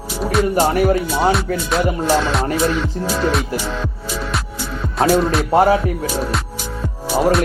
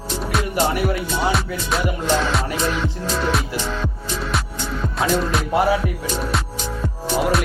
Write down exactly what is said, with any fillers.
இருந்த அனைவரையும் ஆண் பெண் பேதமில்லாமல் அனைவரையும் சிந்திக்க வைத்தது, அனைவருடைய பாராட்டையும் பெற்றது. அவர்களை